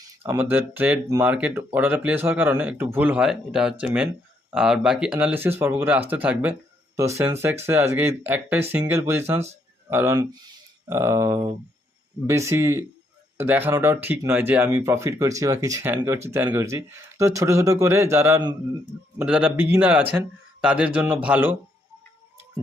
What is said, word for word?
আমাদের trade market অর্ডারে place হওয়ার কারণে একটু ভুল হয়, এটা হচ্ছে মেন। আর বাকি অ্যানালিসিস পর্ব করে আসতে থাকবে। তো সেন্সেক্সে আজকে একটাই সিঙ্গেল পজিশনস, কারণ বেশি দেখানোটাও ঠিক নয় যে আমি প্রফিট করছি বা কিছু হ্যান করছি ত্যান করছি। তো ছোটো ছোটো করে যারা মানে যারা বিগিনার আছেন তাদের জন্য ভালো,